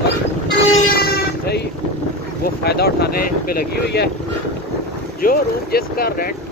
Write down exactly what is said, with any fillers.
भाई वो फ़ायदा उठाने पे लगी हुई है। जो रूम जिसका रेंट